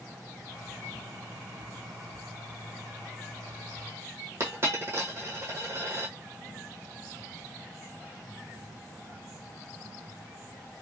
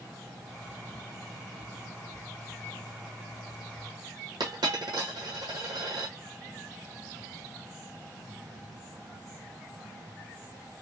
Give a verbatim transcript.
(no speech)